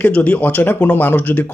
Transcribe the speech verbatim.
যদি অচেনা কোনো মানুষ যদি